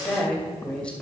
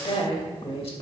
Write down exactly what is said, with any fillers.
Very great.